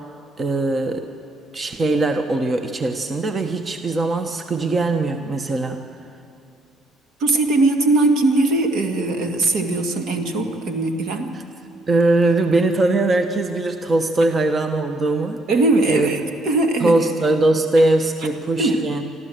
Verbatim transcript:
e, şeyler oluyor içerisinde ve hiçbir zaman sıkıcı gelmiyor mesela. Rus edebiyatından kimleri e, seviyorsun en çok İrem? Ee, beni tanıyan herkes bilir Tolstoy hayranı olduğumu. Öyle mi? Evet. Tolstoy, Dostoyevski, Pushkin.